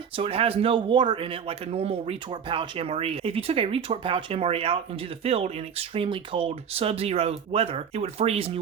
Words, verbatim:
So it has no water in it like a normal retort pouch M R E. If you took a retort pouch M R E out into the field in extremely cold sub-zero weather, it would freeze and you